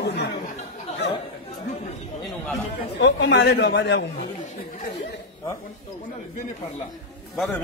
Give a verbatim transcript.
On m'a allé dans la. Venez par là.